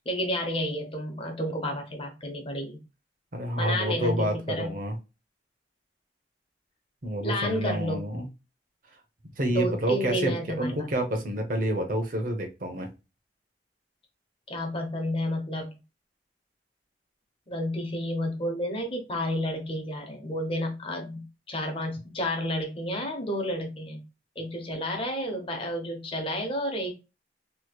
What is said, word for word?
लेकिन यार यही है, तुम तुमको पापा से बात करनी पड़ेगी। अरे हाँ, मना वो लेना तो किसी बात तरह, करूंगा। वो तो प्लान कर समझाऊंगा लो। वो। अच्छा ये दो बताओ तीन कैसे दिन है क्या, तुम्हारे उनको पास। क्या पसंद है पहले ये बताओ, उस हिसाब से देखता हूँ मैं। क्या पसंद है मतलब? गलती से ये मत बोल देना कि सारे लड़के ही जा रहे हैं, बोल देना आ, चार पांच चार लड़कियां हैं, दो लड़के हैं। एक जो चला रहा है, बा- जो चलाएगा, और एक